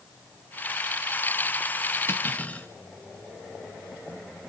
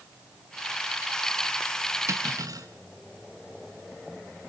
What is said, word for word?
(no speech)